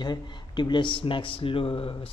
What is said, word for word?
है tubeless max